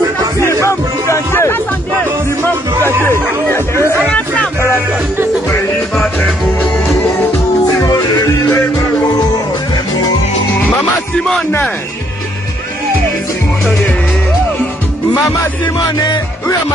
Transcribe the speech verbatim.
L'imam Bougaché. L'imam Bougaché. Maman Simone. Maman Simone.